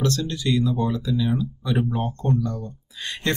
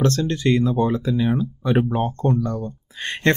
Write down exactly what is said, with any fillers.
Represent ചെയ്യുന്ന പോലെ തന്നെയാണ് ഒരു ബ്ലോക്കും ഉണ്ടാവുക.